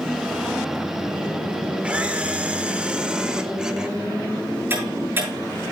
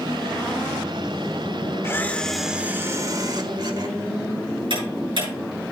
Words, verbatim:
(no speech)